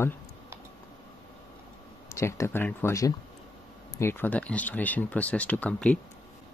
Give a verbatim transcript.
Check the current version. Wait for the installation process to complete.